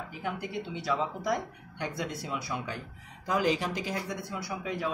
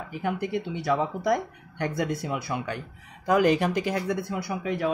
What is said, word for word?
এখান থেকে তুমি যাবা কোথায়? হেক্সাডেসিমাল সংখ্যায়। তাহলে এখান থেকে হেক্সাডেসিমাল সংখ্যায় যাওয়ার